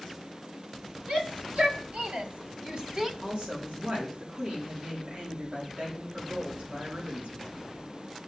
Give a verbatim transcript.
Mister Enos, you see? Also, his wife, the queen, had made him angry by begging for gold to buy ribbons for him.